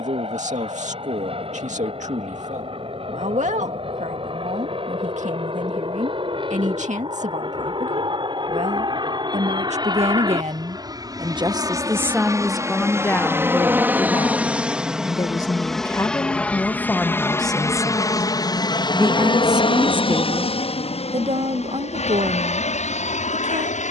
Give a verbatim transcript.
of all the self-scorn which he so truly felt. "Well, well," cried the mole, when he came within hearing, "any chance of our property?" Well, the march began again, and just as the sun was gone down, they left the hall, and there was neither cabin nor farmhouse in sight. The ass on the stable, the dog on the doormat, the cat